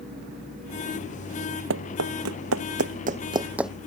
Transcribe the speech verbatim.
(no speech)